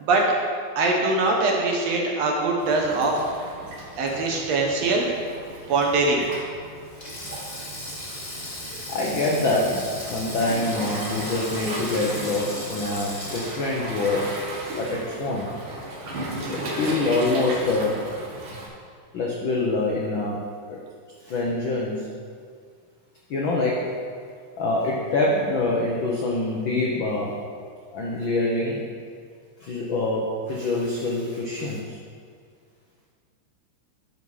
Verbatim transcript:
But I do not appreciate a good dose of existential pondering. I get that. Sometimes uh, you just need to get lost in a different world, but it's fun. It feels almost uh, blissful uh, in uh, stringence. You know, like uh, it tapped uh, into some deep uh, and clearly phys- uh, physiological questions.